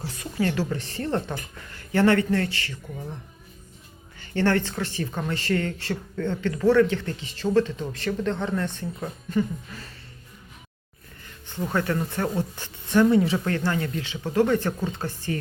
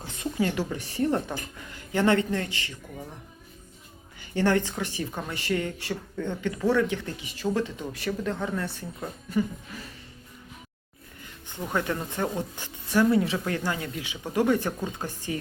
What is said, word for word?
Сукня і добре сіла так. Я навіть не очікувала. І навіть з кросівками. Ще якщо підбори вдягти, якісь чоботи, то взагалі буде гарнесенько. Слухайте, ну це от це мені вже поєднання більше подобається. Куртка з цією